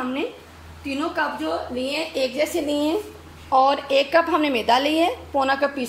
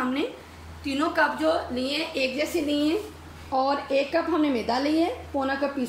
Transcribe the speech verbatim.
हमने तीनों कप जो लिए एक जैसे लिए और एक कप हमने मैदा लिए, पौना कप